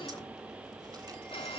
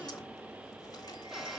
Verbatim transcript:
(no speech)